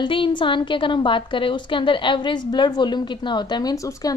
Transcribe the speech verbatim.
healthy इंसान की अगर हम बात करें उसके अंदर एवरेज ब्लड वॉल्यूम कितना होता है, मीन्स उसके